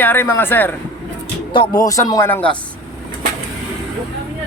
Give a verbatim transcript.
Yari mga sir. Ito, buhusan mo nga ng gas.